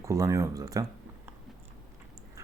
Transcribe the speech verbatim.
kullanıyorum zaten.